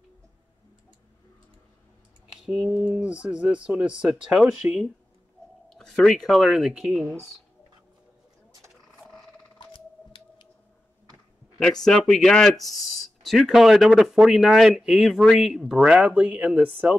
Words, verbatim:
Kings, is this one is Satoshi. Three color in the Kings. Next up, we got two color, number to forty-nine, Avery Bradley and the Celtics.